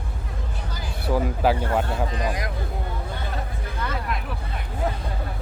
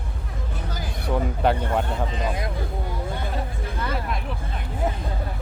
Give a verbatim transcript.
โซนต่างจังหวัดนะครับพี่น้อง